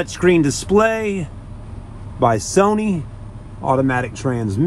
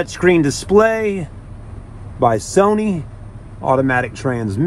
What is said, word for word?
Touchscreen display by Sony, automatic transmission.